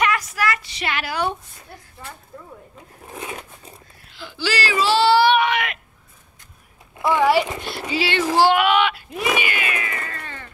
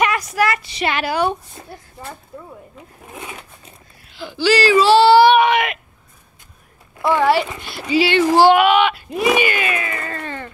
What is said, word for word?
past that shadow. Just drive through it. Leroy! Alright. Leroy! Yeah!